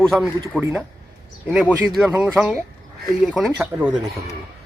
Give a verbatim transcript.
আমি কিছু করি না, এনে বসিয়ে দিলাম সঙ্গে সঙ্গে, এই এখন আমি রোদে রেখে দেবো।